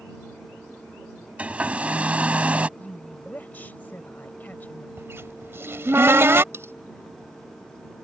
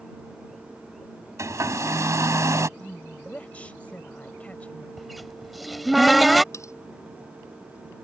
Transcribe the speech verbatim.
"You wretch," said I, catching it.